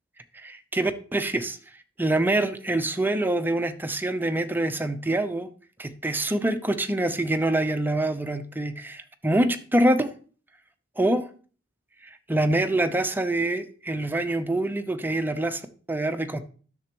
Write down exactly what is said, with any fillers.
¿Qué pre- prefieres? ¿Lamer el suelo de una estación de metro de Santiago que esté súper cochina, así que no la hayan lavado durante mucho rato? ¿O lamer la taza del baño público que hay en la plaza de Arte Concepción?